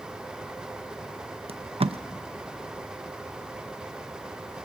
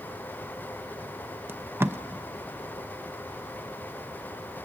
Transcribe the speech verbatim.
(no speech)